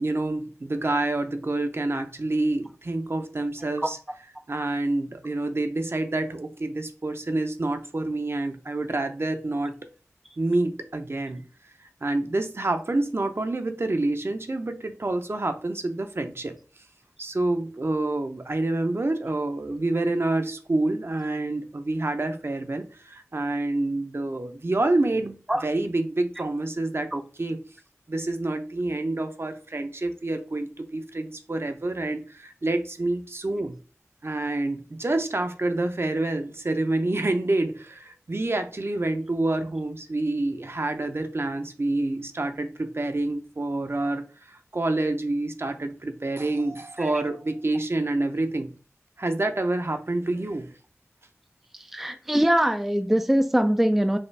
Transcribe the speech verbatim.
you know the guy or the girl can actually think of themselves, and you know they decide that okay, this person is not for me and I would rather not meet again. And this happens not only with the relationship, but it also happens with the friendship. So uh, I remember uh, we were in our school and we had our farewell, and uh, we all made very big, big promises that okay, this is not the end of our friendship. We are going to be friends forever, and let's meet soon. And just after the farewell ceremony ended, we actually went to our homes. We had other plans. We started preparing for our college. We started preparing for vacation and everything. Has that ever happened to you? Yeah, this is something, you know.